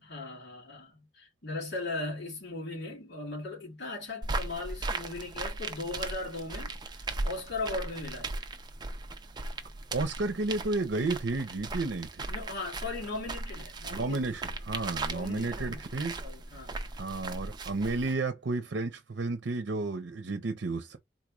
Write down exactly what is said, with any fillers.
हाँ हाँ हाँ। दरअसल अ, इस मूवी ने अ, मतलब इतना अच्छा कमाल इस मूवी ने किया, इसको दो हज़ार दो में ऑस्कर अवार्ड भी मिला है। ऑस्कर के लिए तो ये गई थी, जीती नहीं थी। नो, हाँ सॉरी, नॉमिनेटेड है, नॉमिनेटेड। नॉमिनेशन, हाँ नॉमिनेटेड नॉमिनेटेड थी। सॉरी हाँ। हाँ, और अमेलिया कोई फ्रेंच फिल्म थी जो जीती थी उस